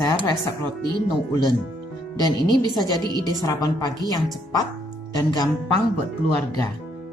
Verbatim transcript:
resep roti no ulen. Dan ini bisa jadi ide sarapan pagi yang cepat dan gampang buat keluarga.